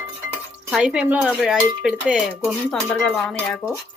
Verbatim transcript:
high ఫ్లేమ్లో పెడితే గొంతు తొందరగా లోన యాగో